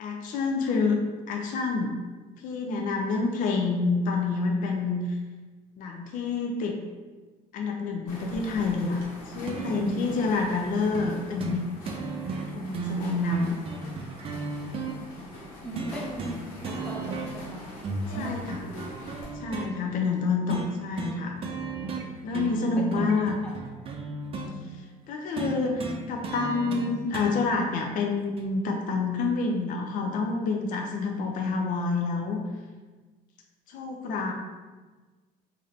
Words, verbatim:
แอคชั่นทริลแอคชั่นพี่แนะนำเรื่องเพลงตอนนี้มันเป็นหนังที่ติดอันดับหนึ่งของประเทศไทยเลยค่ะชื่อเพลงที่เจอราร์ดบัตเลอร์เป็นแสดงนำใช่ค่ะใช่ค่ะเป็นหนังตะวันตกใช่ค่ะเรื่องนี้สนุกมากก็คือกัปตันเอ่อเจอราร์ดเนี่ยเป็นกัปตันเครื่องบินเนาะเขาต้องบินจากสิงคโปร์ไปฮาวายแล้วโชคร้าย